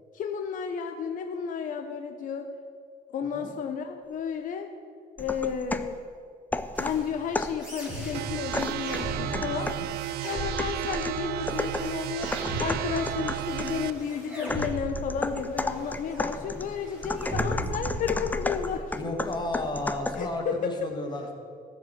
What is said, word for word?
Kim bunlar ya diyor, ne bunlar ya böyle diyor. Ondan sonra böyle e, ben diyor her şeyi yaparım kendisine falan. Arkadaşlarım işte benim büyücü cadılarım falan diye böyle anlatmaya çalışıyor. Böylece cadılar sen kırmızı diyorlar. Yok aaa sonra arkadaş oluyorlar.